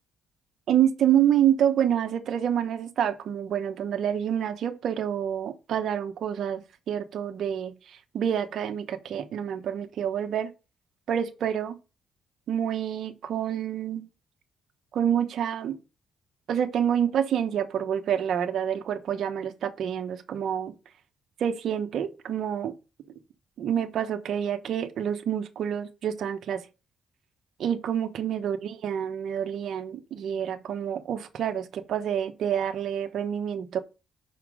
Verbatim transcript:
En este momento, bueno, hace tres semanas estaba como, bueno, dándole al gimnasio, pero pasaron cosas, ¿cierto?, de vida académica que no me han permitido volver, pero espero muy con, con mucha, o sea, tengo impaciencia por volver, la verdad, el cuerpo ya me lo está pidiendo, es como, se siente, como me pasó que día que los músculos, yo estaba en clase y como que me dolían, me dolían y era como, uff, claro, es que pasé de darle rendimiento